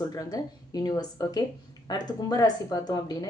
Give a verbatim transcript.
சொல்கிறாங்க universe. Okay, அடுத்து கும்பராசி பார்த்தோம் அப்படின்னா